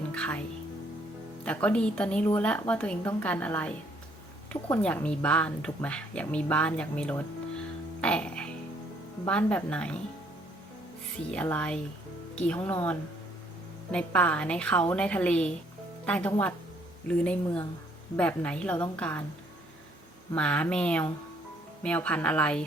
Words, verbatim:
เป็นใครแต่ก็ดีตอนนี้รู้แล้วว่าตัวเองต้องการอะไรทุกคนอยากมีบ้านถูกไหมอยากมีบ้านอยากมีรถแต่บ้านแบบไหนสีอะไรกี่ห้องนอนในป่าในเขาในทะเลต่างจังหวัดหรือในเมืองแบบไหนที่เราต้องการหมาแมวแมวพันธุ์อะไร